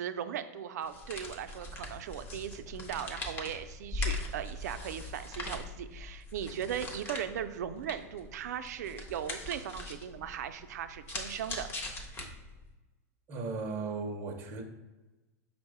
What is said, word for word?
容忍度哈，对于我来说可能是我第一次听到，然后我也吸取呃一下，可以反思一下我自己。你觉得一个人的容忍度，它是由对方决定的吗？还是它是天生的？呃，我觉